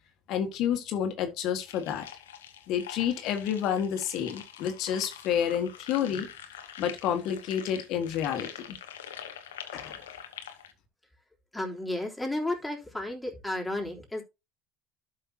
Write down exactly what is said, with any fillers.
And queues don't adjust for that. They treat everyone the same, which is fair in theory but complicated in reality. Um, yes, and then what I find it ironic is